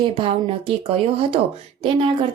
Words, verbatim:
ભાવ નક્કી કર્યો હતો તેના કરતાં